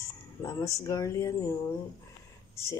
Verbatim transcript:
Mama's girl yan yun. Si